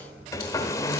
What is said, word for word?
(no speech)